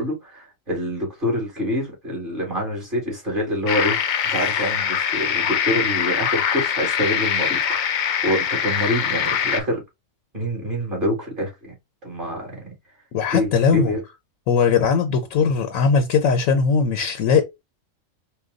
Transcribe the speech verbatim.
له الدكتور الكبير اللي معاه ماجستير يستغل اللي هو إيه، أنت عارف يعني ماجستير الدكتور اللي آخر الكورس هيستغل المريض. هو طب المريض يعني في الآخر مين مين مدعوك في الآخر يعني؟ طب ما يعني وحتى إيه إيه لو بي- هو يا جدعان الدكتور عمل كده عشان هو مش لاقي